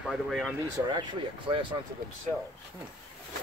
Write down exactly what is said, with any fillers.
By the way, on these are actually a class unto themselves. Hmm.